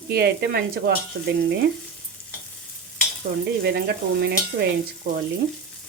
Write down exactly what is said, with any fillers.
ఇవి అయితే మంచిగా వస్తుందండి. చూడండి ఈ విధంగా టూ మినిట్స్ వేయించుకోవాలి.